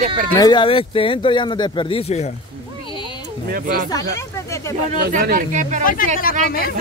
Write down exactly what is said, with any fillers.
desperdicio. Media vez te entro ya no es desperdicio, hija. Bien. Bien. Si sale desperdicio, pero no sé por qué, pero si está comiendo.